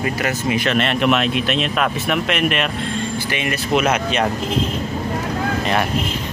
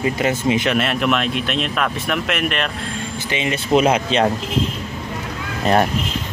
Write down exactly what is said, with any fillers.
with transmission. Ayan, kung makikita nyo yung tapis ng fender, stainless po lahat yan. Ayan.